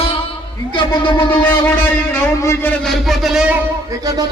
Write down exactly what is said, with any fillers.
ఇంకా ముందు ముందుగా కూడా ఈ గ్రౌండ్ ఇక్కడ సరిపోతలేవు. ఇక్కడ